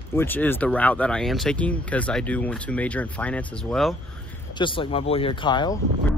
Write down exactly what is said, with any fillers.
which is the route that I am taking because I do want to major in finance as well, just like my boy here, Kyle.